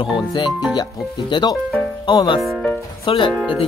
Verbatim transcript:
の方ですね、フィギュア取っていきたいと思います。それではやっていき